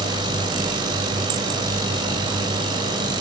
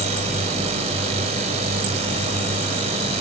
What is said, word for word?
(no speech)